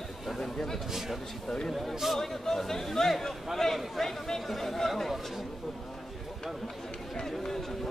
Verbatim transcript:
Está vendiendo, preguntarle si está bien.